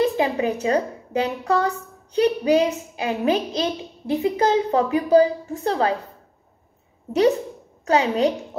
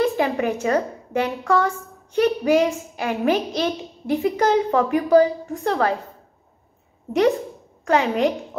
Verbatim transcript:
increase temperature, then cause heat waves and make it difficult for people to survive. This climate